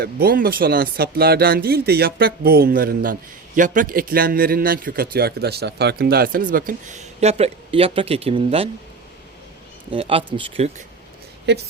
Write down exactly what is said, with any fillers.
bomboş olan saplardan değil de yaprak boğumlarından, yaprak eklemlerinden kök atıyor arkadaşlar. Farkındaysanız bakın yaprak yaprak ekiminden e, atmış kök. Hepsi